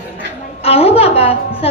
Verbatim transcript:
अहो बाबा